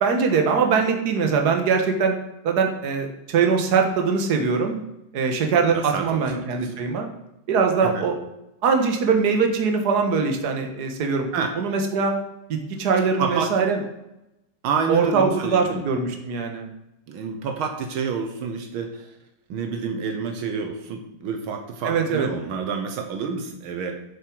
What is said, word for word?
Bence de ama benlik değil mesela. Ben gerçekten zaten, eee, çayın o sert tadını seviyorum. Eee, şeker de O da sert atmam ben olması kendi diyorsun. çayıma. Biraz Hı daha hı. o anca işte böyle meyve çayını falan böyle işte, hani, eee, seviyorum. Heh. Onu mesela bitki çaylarını vs. Papatya Aynen Orta öyle, onu Avrupa'da daha çok söyleyecektim. görmüştüm yani. Emm, papatya çayı olsun, işte, ne bileyim, elma çayı olsun, böyle farklı Evet, farklı değil mi evet. onlardan mesela alır mısın eve?